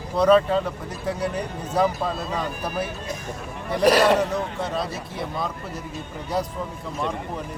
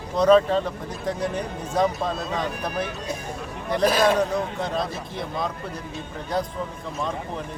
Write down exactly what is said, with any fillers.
పోరాటాల ఫలితంగానే నిజాం పాలన అంతమై తెలంగాణలో ఒక రాజకీయ మార్పు జరిగి ప్రజాస్వామిక మార్పు అనేది